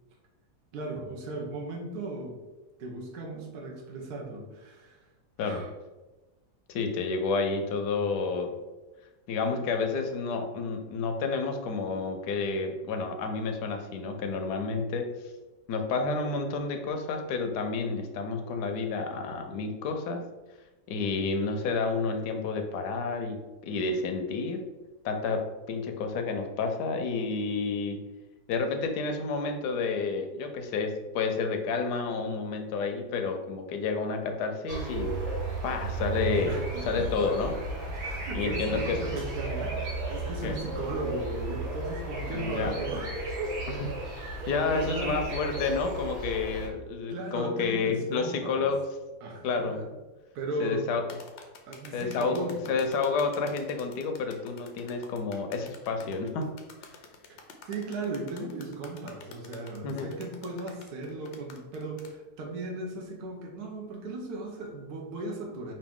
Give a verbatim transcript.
Claro, o sea, el momento que buscamos para expresarlo. Claro. Sí, te llegó ahí todo. Digamos que a veces no, no tenemos como que, bueno, a mí me suena así, ¿no? Que normalmente nos pasan un montón de cosas, pero también estamos con la vida a mil cosas y no se da uno el tiempo de parar y, y de sentir tanta pinche cosa que nos pasa y de repente tienes un momento de, yo qué sé, puede ser de calma o un momento ahí, pero como que llega una catarsis y ¡pa! sale, sale todo, ¿no? Y entiendo que es, Es que soy que- psicólogo, güey, entonces como que lo ya, hago. ya eso es más fuerte, ¿no? Como que, Claro, como tengo que mis los compas. psicólogos, claro, Ajá. se Pero desa- a mí se sí desahoga, se no. desahoga otra gente contigo, pero tú no tienes como ese espacio, ¿no? Sí, claro, yo tengo mis compas. O sea, sé que puedo hacerlo, con- pero también es así como que no, ¿por qué los veo? sa- vo- Voy a saturar.